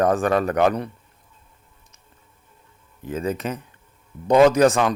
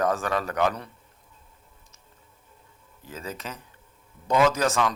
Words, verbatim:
आज ज़रा लगा लूँ। ये देखें बहुत ही आसान